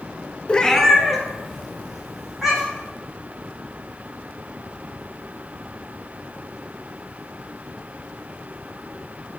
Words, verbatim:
(no speech)